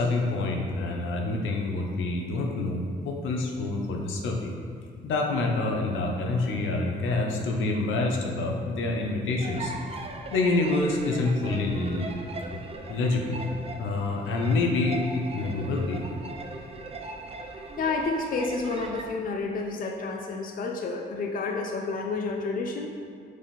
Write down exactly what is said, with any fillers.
starting point and admitting what we don't know opens room for discovery. Dark matter and dark energy aren't gaps to be embarrassed about, they are invitations. The universe isn't fully legible, uh, and maybe it never will be. Yeah, I think space is one of the few narratives that transcends culture, regardless of language or tradition.